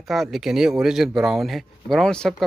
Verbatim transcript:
का, लेकिन ये ओरिजिनल ब्राउन है। ब्राउन सबका